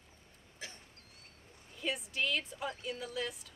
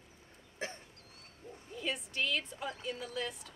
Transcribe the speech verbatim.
His deeds in the list